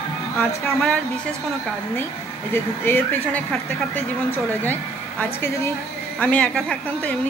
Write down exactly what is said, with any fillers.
আজকে আমার আর বিশেষ কোনো কাজ নেই, এই যে এর পেছনে খাটতে খাটতে জীবন চলে যায়। আজকে যদি আমি একা থাকতাম তো এমনি